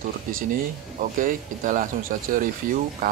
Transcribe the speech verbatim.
tur di sini. Oke, kita langsung saja review